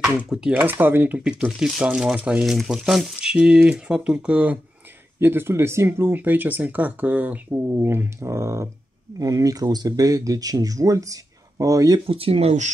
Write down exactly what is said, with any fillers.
în cutia asta, a venit un pic tostită, nu asta e important, și faptul că e destul de simplu. Pe aici se încarcă cu uh, un micro U S B de cinci volți. Uh, e puțin mai ușor